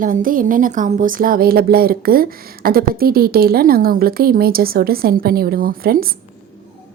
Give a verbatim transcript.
இதில் வந்து என்னென்ன காம்போஸ்லாம் அவைலபிளாக இருக்குது அதை பற்றி டீட்டெயிலாக நாங்கள் உங்களுக்கு இமேஜஸோடு சென்ட் பண்ணி விடுவோம் ஃப்ரெண்ட்ஸ்.